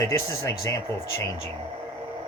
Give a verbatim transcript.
This is an example of changing.